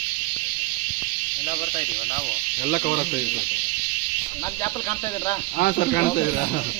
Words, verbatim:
ಎಲ್ಲ ಬರ್ತಾ ಇದೀವ ನಾವು ಎಲ್ಲ ಕವರ್ ಆಗ್ತಾ ಇದೀವಿ. ನಾಲ್ಕು ಜಾಪಲ್ ಕಾಣ್ತಾ ಇದ್ದೀರಾ? ಹಾ ಸರ್ ಕಾಣ್ತಾ ಇದ್ದೀರಾ?